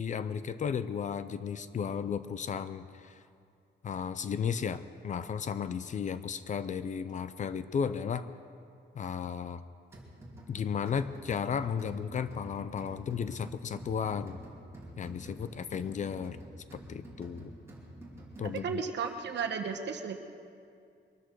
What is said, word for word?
Di Amerika itu ada dua jenis, dua dua perusahaan uh, sejenis ya, Marvel sama D C. Yang aku suka dari Marvel itu adalah uh, gimana cara menggabungkan pahlawan-pahlawan itu menjadi satu kesatuan yang disebut Avenger, seperti itu. Tapi kan di si Comics juga ada Justice League.